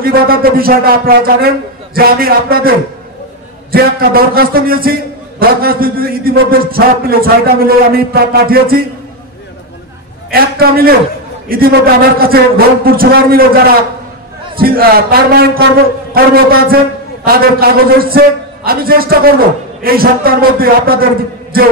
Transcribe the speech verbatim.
বিবাদান্ত বিষয়টা আপনারা জানেন যে আমি আপনাদের যে একটা দরখাস্ত নিয়েছি, দরখাস্ত ইতিমধ্যে সব মিলে ছয়টা মিলে আমি পাঠিয়েছি। একটা মিলে ইতিমধ্যে আমার কাছে রংপুর সুগার মিলে যারা পার্মানেন্ট কর্মরত আছেন তাদের কাগজ এসছে। আমি চেষ্টা করব এই সপ্তাহের মধ্যে আপনাদের যে